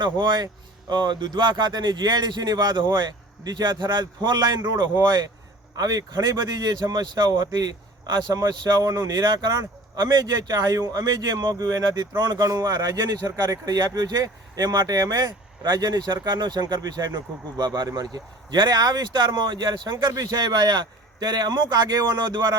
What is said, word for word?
હોય, દુધવા ખાતેની જીઆઈડીસીની વાત હોય, Deesa Tharad four line road હોય, આવી ઘણી બધી જે સમસ્યાઓ હતી આ સમસ્યાઓનું નિરાકરણ અમે જે ચાહ્યું, અમે જે મોગ્યું એનાથી ત્રણ ગણું આ રાજ્યની સરકારે કરી આપ્યું છે. એ માટે અમે રાજ્યની સરકારનો શંકરભાઈ સાહેબનો ખૂબ ખૂબ આભાર માનીએ છીએ. જ્યારે આ વિસ્તારમાં જ્યારે શંકરભાઈ સાહેબ આવ્યા ત્યારે અમુક આગેવાનો દ્વારા